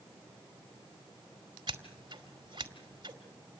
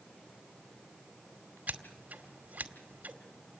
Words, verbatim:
(no speech)